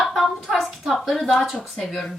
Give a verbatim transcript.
Ben bu tarz kitapları daha çok seviyorum.